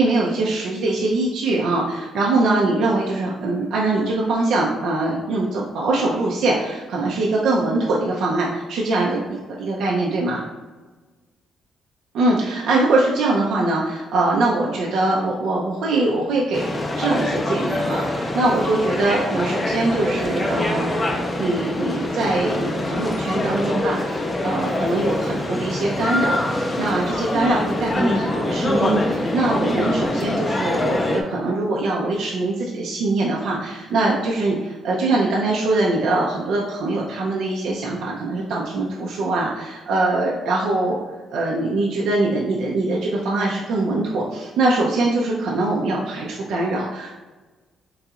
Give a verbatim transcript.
没有一些实际的一些依据啊。然后呢，你认为就是嗯，按照你这个方向，呃，那种走保守路线，可能是一个更稳妥的一个方案，是这样一个一个一个概念，对吗？嗯，哎，如果是这样的话呢，呃，那我觉得我我我会我会给这样一些建议哈。那我就觉得，呃，首先就是呃，你你在朋友圈当中啊，呃，可能有很多的一些干扰，那这些干扰会带给你很多的声音。那我们首先就是我觉得可能如果要维持您自己的信念的话，那就是呃，就像你刚才说的，你的很多的朋友他们的一些想法可能是道听途说啊，呃，然后呃，你你觉得你的你的你的这个方案是更稳妥，那首先就是可能我们要排除干扰，